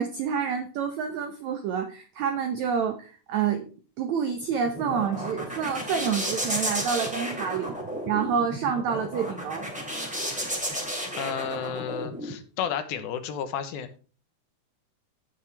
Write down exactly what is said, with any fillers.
其他人都纷纷附和，他们就呃不顾一切奋往直奋奋勇直前来到了灯塔里，然后上到了最顶楼。呃，到达顶楼之后发现